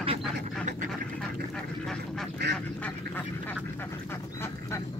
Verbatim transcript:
Ha ha ha ha ha ha ha ha ha ha ha ha ha ha ha ha ha ha ha ha ha ha ha ha ha ha ha ha ha ha ha ha ha ha ha ha ha ha ha ha ha ha ha ha ha ha ha ha ha ha ha ha ha ha ha ha ha ha ha ha ha ha ha ha ha ha ha ha ha ha ha ha ha ha ha ha ha ha ha ha ha ha ha ha ha ha ha ha ha ha ha ha ha ha ha ha ha ha ha ha ha ha ha ha ha ha ha ha ha ha ha ha ha ha ha ha ha ha ha ha ha ha ha ha ha ha ha ha ha ha ha ha ha ha ha ha ha ha ha ha ha ha ha ha ha ha ha ha ha ha ha ha ha ha ha ha ha ha ha ha ha ha ha ha ha ha ha ha ha ha ha ha ha ha ha ha ha ha ha ha ha ha ha ha ha ha ha ha ha ha ha ha ha ha ha ha ha ha ha ha ha ha